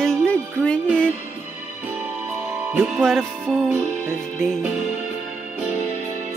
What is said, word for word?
in the grip. Look what a fool I've been.